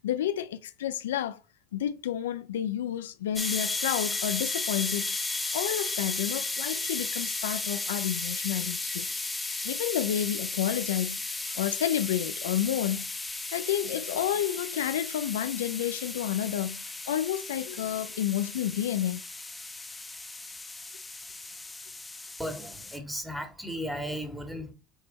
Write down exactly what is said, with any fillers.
The way they express love, the tone they use when they are proud or disappointed, all of that, you know, quietly becomes part of our emotional identity. Even the way we apologize or celebrate or mourn, I think it's all, you know, carried from one generation to another, almost like uh, emotional D N A. Exactly, I wouldn't